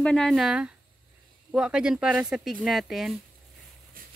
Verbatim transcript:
Banana, kuha ka dyan para sa pig natin.